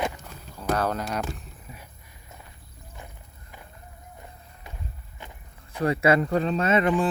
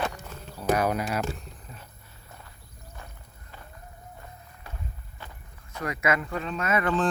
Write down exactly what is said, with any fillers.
ของเรานะครับช่วยกันคนละไม้ละมือ